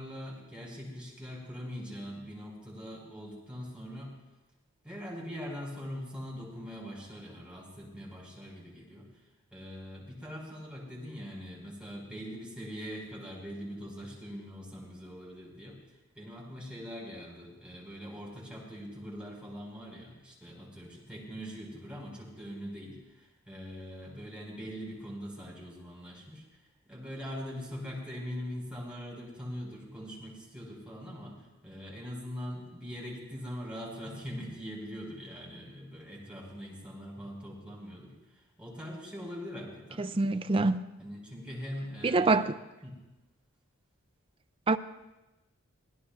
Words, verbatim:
gerçek ilişkiler kuramayacağın bir noktada olduktan sonra herhalde bir yerden sonra bu sana dokunmaya başlar ya da rahatsız etmeye başlar gibi geliyor. Ee, bir taraftan da bak dedin ya hani mesela belli bir seviyeye kadar belli bir dozajda ünlü olsam güzel olabilir diye. Benim aklıma şeyler geldi. Ee, böyle orta çapta YouTuber'lar falan var ya işte atıyorum işte teknoloji YouTuber ama çok da ünlü değil. Ee, böyle hani belli bir konuda sadece uzmanlaşmış. Ee, böyle arada bir sokakta eminim insanlar arada bir tanıyordur, konuşmak istiyordur falan ama e, en azından bir yere gittiği zaman rahat rahat yemek yiyebiliyordur yani. Böyle etrafında insanlar falan toplanmıyordur. O tarz bir şey olabilir hakikaten. Kesinlikle. Hani çünkü hem Bir de e, bak